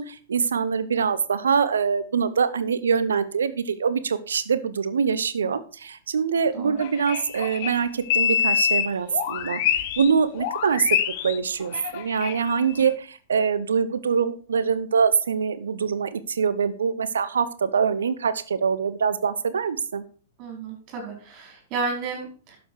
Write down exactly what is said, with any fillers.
insanları biraz daha e, buna da hani yönlendirebiliyor. Birçok kişi de bu durumu yaşıyor. Şimdi Doğru. burada biraz e, merak ettiğim birkaç şey var aslında. Bunu ne kadar sıklıkla yaşıyorsun? Yani hangi e, duygu durumlarında seni bu duruma itiyor ve bu mesela haftada örneğin kaç kere oluyor? Biraz bahseder misin? Hı hı, tabii. Yani